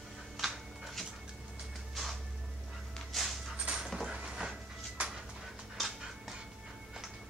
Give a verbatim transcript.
(no speech)